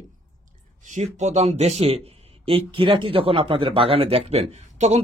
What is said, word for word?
শীত প্রধান দেশে এই কীরাটি যখন আপনাদের বাগানে দেখবেন তখন